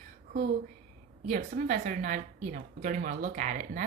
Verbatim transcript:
who, you know, some of us are not, you know, don't even want to look at it. And that's